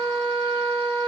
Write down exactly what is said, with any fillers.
(no speech)